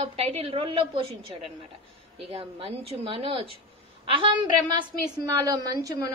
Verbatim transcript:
Title role లో పోషించాడు అనమాట. ఇక మంచు మనోజ్, అహం బ్రహ్మాస్మి సినిమాలో మంచు మనోజ్